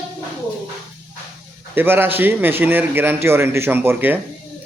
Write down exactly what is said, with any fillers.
এবার আসি মেশিনের গ্যারান্টি ওয়ারেন্টি সম্পর্কে।